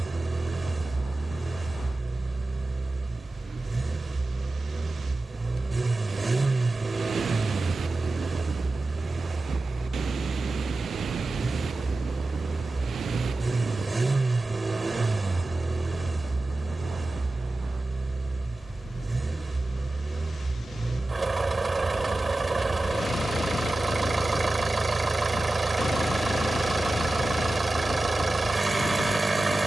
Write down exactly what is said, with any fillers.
(no speech)